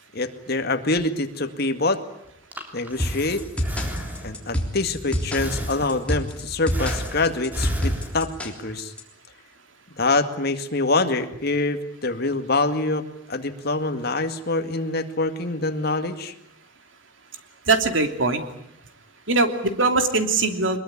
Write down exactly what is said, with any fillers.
Yet their ability to pivot, negotiate, and anticipate trends allow them to surpass graduates with top degrees. That makes me wonder if the real value of a diploma lies more in networking than knowledge. That's a great point. You know, diplomas can signal